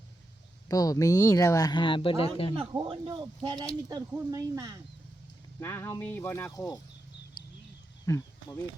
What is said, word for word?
บ่มีแล้วว่าหาเบิดแล้วกันมาโคนดูแค่ไรมีต้นคูณไม่มานาเฮามีบ่นาโคกบ่มี